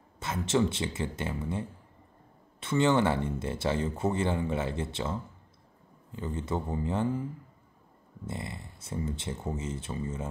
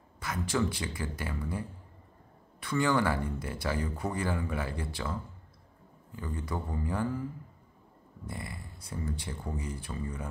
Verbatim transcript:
반점치였기 때문에 투명은 아닌데, 자, 이 곡이라는 걸 알겠죠? 여기도 보면 네, 생물체 고기 종류라는